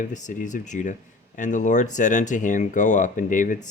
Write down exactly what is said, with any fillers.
of the cities of Judah. And the Lord said unto him, Go up. And David